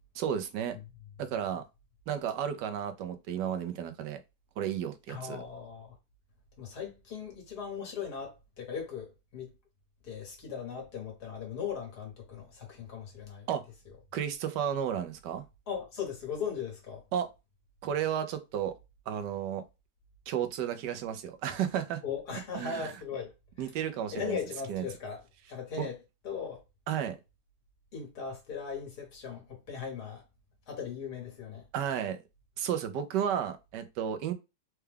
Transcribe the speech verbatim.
そうですね。だから、なんかあるかなと思って今まで見た中で、これいいよってやつ。ああ。でも最近一番面白いなっていうかよく見て好きだなって思ったのはでもノーラン監督の作品かもしれないであ、すよ。クリストファー・ノーランですか？あ、そうです。ご存知ですか？あ、これはちょっと、あの、共通な気がしますよ。お、すごい。似てるかもしえ、れないです。何が一番好好きなやつ。きですか？なんかテネお、ット、はい。インターステラー、インセプション、オッペンハイマーあたり有名ですよね。はい。そうですね。僕は、えっと、イン